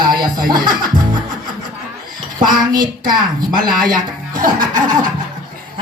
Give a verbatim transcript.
Malaya sa'yo. Pangit ka, malaya ka.